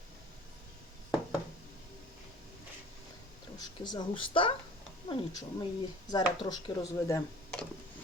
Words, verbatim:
Трошки загуста, ну нічого, ми її зараз трошки розведемо.